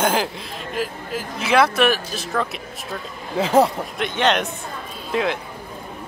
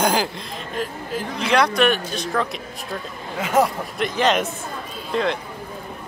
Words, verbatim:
You have to stroke it, stroke it. Yes, do it.